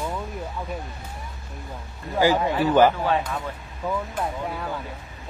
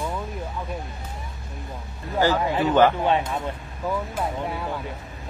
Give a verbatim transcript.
Có nhiều ao theo thì chỉ có đi vào. Ê, du à? Du à, ngã rồi. Có những bài ca mà.